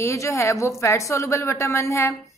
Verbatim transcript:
ए जो है वो फैट सोलुबल विटामिन है,